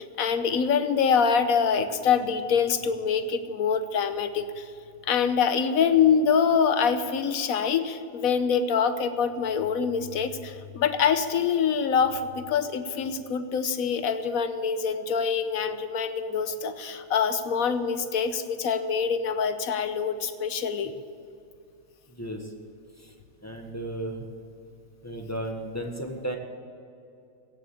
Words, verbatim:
and even they add uh, extra details to make it more dramatic. And uh, even though I feel shy when they talk about my old mistakes, but I still laugh because it feels good to see everyone is enjoying and reminding those uh, small mistakes which I made in our childhood especially. Yes, and uh, uh, then then sometimes